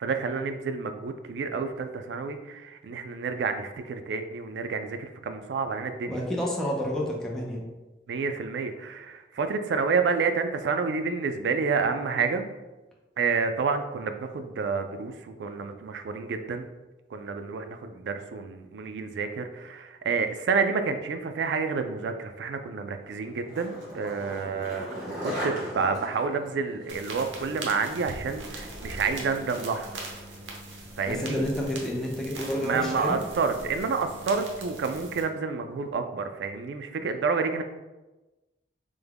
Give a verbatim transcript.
فده خلانا نبذل مجهود كبير قوي في ثالثه ثانوي، ان احنا نرجع نفتكر تاني ونرجع نذاكر، فكان مصعب علينا الدنيا. واكيد اثر على درجاتك كمان يعني. مية في المية. فترة ثانوية بقى اللي هي تالتة ثانوي دي بالنسبة لي هي أهم حاجة. آه طبعا كنا بناخد آه، دروس، وكنا مت- مشهورين جدا. كنا بنروح ناخد درس ون- ونيجي نذاكر. آه السنة دي ما كانش ينفع فيها حاجة غير المذاكرة، فاحنا كنا مركزين جدا. آه كنت ب- بحاول أبذل اللي هو كل ما عندي عشان مش عايز أندم لحظة. حسيت ان فاهمني؟ انت جبت ان انت جبت درجه ما وحشه ما يعني. قصرت ان انا قصرت، وكان ممكن ابذل مجهود اكبر. فاهمني؟ مش فكره الدرجه دي كانت